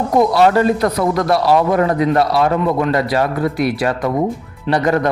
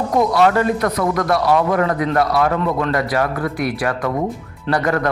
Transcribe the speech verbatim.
ತಾಲೂಕು ಆಡಳಿತ ಸೌಧದ ಆವರಣದಿಂದ ಆರಂಭಗೊಂಡ ಜಾಗೃತಿ ಜಾಥಾವು ನಗರದ